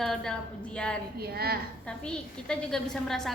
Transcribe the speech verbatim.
dalam ujian. Iya. Tapi kita juga bisa merasakan